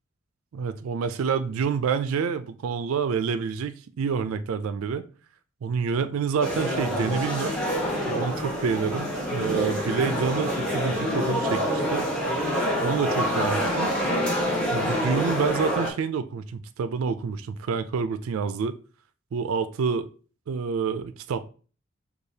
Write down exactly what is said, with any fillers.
Evet, o mesela Dune bence bu konuda verilebilecek iyi örneklerden biri. Onun yönetmeni zaten şey Denis Villeneuve. Ben onu çok beğenirim. Ee, Blade Runner iki bin kırk dokuz çekmişti. Onu da çok beğendim. Bu Dune'un ben zaten şeyini de okumuştum. Kitabını okumuştum. Frank Herbert'in yazdığı. Bu altı e, kitap.